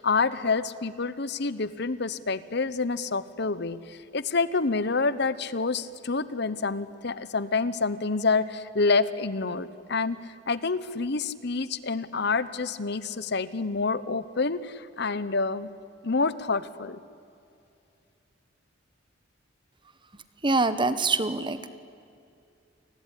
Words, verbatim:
Art helps people to see different perspectives in a softer way. It's like a mirror that shows truth when some, sometimes some things are left ignored. And I think free speech in art just makes society more open and uh, more thoughtful. Yeah, that's true. Like